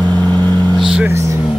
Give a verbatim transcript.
Жесть.